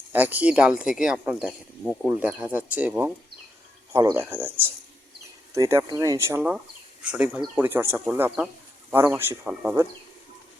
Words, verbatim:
একই ডাল থেকে আপনার দেখেন মুকুল দেখা যাচ্ছে এবং ফলও দেখা যাচ্ছে। তো এটা আপনারা ইনশাআল্লাহ সঠিকভাবে পরিচর্যা করলে আপনার বারো মাসই ফল পাবেন।